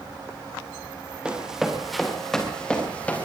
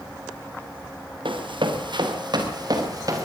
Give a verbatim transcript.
(no speech)